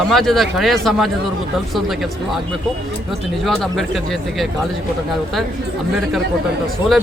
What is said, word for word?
ಸಮಾಜದ ಹಳೆಯ ಸಮಾಜದವರೆಗೂ ತಲುಪಿಸುವಂಥ ಕೆಲಸಗಳು ಆಗಬೇಕು. ಇವತ್ತು ನಿಜವಾದ ಅಂಬೇಡ್ಕರ್ ಜಯಂತಿಗೆ ಕಾಳಜಿ ಕೊಟ್ಟಂಗಾಗುತ್ತೆ. ಅಂಬೇಡ್ಕರ್ ಕೊಟ್ಟಂಥ ಸೌಲಭ್ಯ